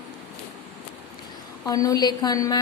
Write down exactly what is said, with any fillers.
અનુલેખનમાં